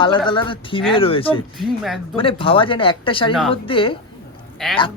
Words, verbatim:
আলাদা আলাদা থিমে রয়েছে, মানে ভাবা যায় না একটা শাড়ির মধ্যে